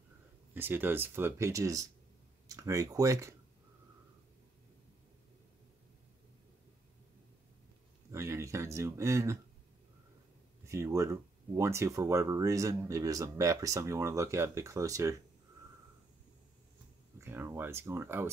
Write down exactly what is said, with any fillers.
You see it does flip pages very quick. Again, you can zoom in if you would want to for whatever reason. Maybe there's a map or something you want to look at a bit closer. Okay, I don't know why it's going out.